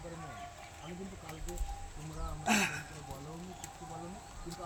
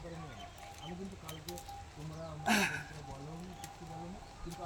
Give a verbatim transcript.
আমি কিন্তু কালকে তোমরা বলো কিছু বলো না কিন্তু